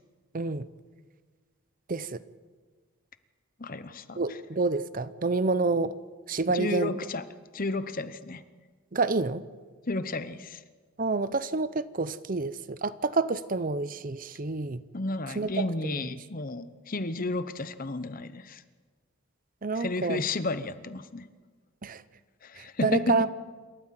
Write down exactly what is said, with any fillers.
うん、です。わかりました。どどうですか？飲み物縛り減じゅうろく茶、じゅうろく茶ですね。がいいの？じゅうろく茶がいいです。ああ、私も結構好きです。あったかくしても美味しいし、なんなら、現冷たくても美味しに、い。もう、日々じゅうろく茶しか飲んでないです。セルフなんか、縛りやってますね。誰から